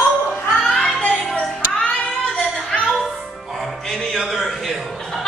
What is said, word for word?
high that it was higher than the house on any other hill.